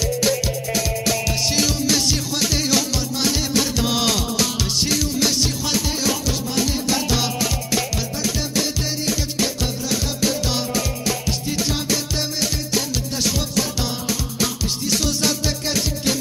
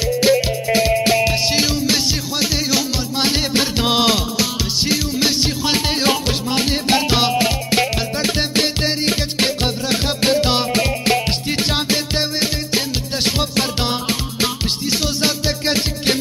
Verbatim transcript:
(no speech)